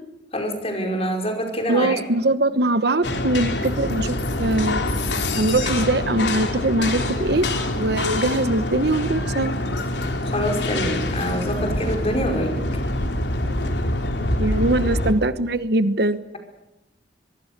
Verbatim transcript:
خلاص تمام، انا هظبط كده خلاص معاك. نظبط مع بعض ونتفق نشوف آه، هنروح ازاي او هنتفق مع بنت بايه ونجهز الدنيا ونروح سوا. خلاص تمام، هظبط كده الدنيا واقولك. يعني عموما انا استمتعت معاكي جدا.